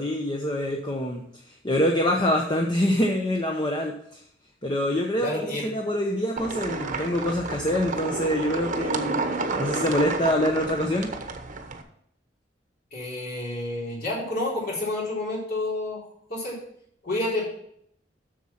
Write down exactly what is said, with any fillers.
Sí, y eso es como... Yo creo que baja bastante la moral. Pero yo creo claro, que y... por hoy día, José, tengo cosas que hacer, entonces yo creo que... No sé si te molesta hablar en otra ocasión. Eh, ya, no, conversemos en otro momento, José. Cuídate.